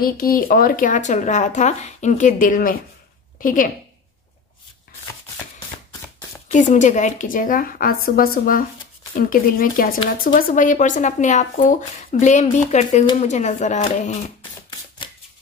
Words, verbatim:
कि और क्या चल रहा था इनके दिल में। ठीक है, प्लीज मुझे गाइड कीजिएगा आज सुबह सुबह इनके दिल में क्या चल रहा है। सुबह सुबह ये पर्सन अपने आप को ब्लेम भी करते हुए मुझे नजर आ रहे हैं।